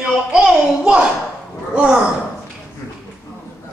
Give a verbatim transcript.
Your own what? Word.